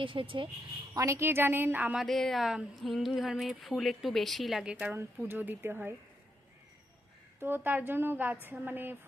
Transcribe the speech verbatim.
এসেছে। অনেকেই জানেন আমাদের হিন্দু ধর্মে ফুল একটু বেশি লাগে, কারণ পুজো দিতে হয়। তো তার জন্য গাছ মানে